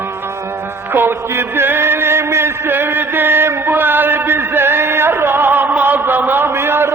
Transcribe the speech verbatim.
Kalk gidelim sevdiğim bu el bize yaramaz anam yaramaz.